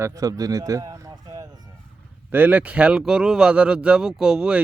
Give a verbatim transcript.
শাকসবজি নিতে, তাইলে খেয়াল করবো, বাজারত যাবো কবু।